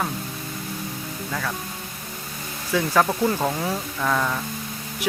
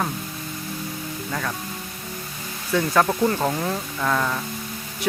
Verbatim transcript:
นะครับซึ่งสรรพคุณของอ่าเ